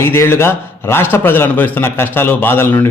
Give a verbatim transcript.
ఐదేళ్లుగా రాష్ట్ర ప్రజలు అనుభవిస్తున్న కష్టాలు బాధల నుండి